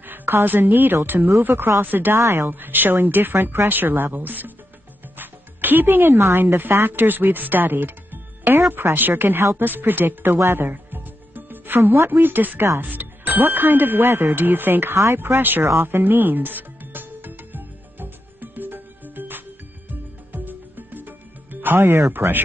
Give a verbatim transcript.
cause a needle to move across a dial showing different pressure levels. Keeping in mind the factors we've studied, air pressure can help us predict the weather. From what we've discussed, what kind of weather do you think high pressure often means? High air pressure